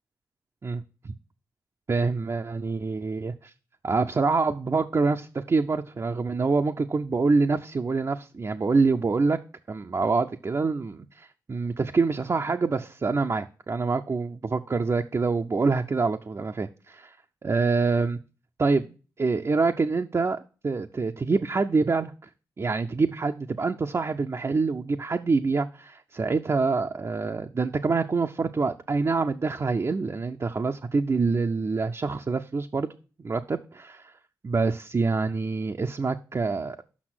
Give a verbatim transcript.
مم. فاهم يعني. آه، بصراحة بفكر بنفس التفكير برضه، رغم ان هو ممكن يكون بقول لنفسي وبقول لنفسي، يعني بقول لي وبقول لك مع بعض كده. الم- التفكير مش اصح حاجة، بس انا معاك انا معاك وبفكر زيك كده وبقولها كده على طول، انا فاهم. أم، طيب، ايه إيه رأيك ان انت ت- ت- تجيب حد يبيع لك؟ يعني تجيب حد، تبقى انت صاحب المحل وتجيب حد يبيع. ساعتها آه، ده انت كمان هتكون وفرت وقت، اي نعم الدخل هيقل لان انت خلاص هتدي لل- للشخص ده فلوس برضه، مرتب. بس يعني اسمك